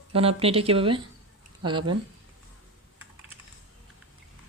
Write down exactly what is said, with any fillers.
এখন আপনি এটা কীভাবে লাগাবেন